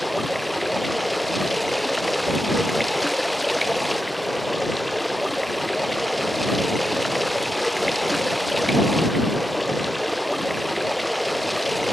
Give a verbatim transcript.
(no speech)